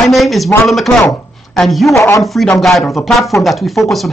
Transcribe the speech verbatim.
My name is Marlon McLeod, and you are on Freedom Guider, the platform that we focus on